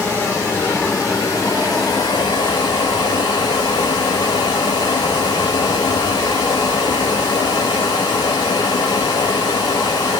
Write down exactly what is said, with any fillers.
(no speech)